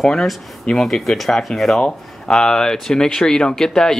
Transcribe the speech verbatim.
corners, you won't get good tracking at all. Uh, to make sure you don't get that,